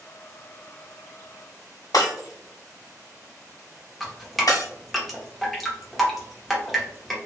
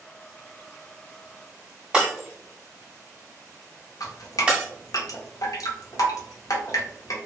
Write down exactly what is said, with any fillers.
(no speech)